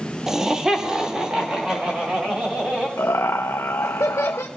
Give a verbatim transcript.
(no speech)